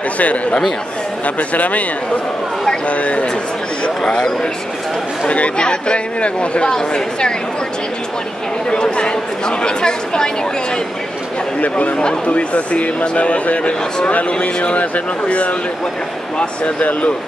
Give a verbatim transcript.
¿Pecera? La mía. ¿La pecera mía? La de... Claro. Porque ahí tiene tres y mira cómo se ve. Le ponemos un tubito así mandado a hacer en aluminio, no es inoxidable, que es de luz.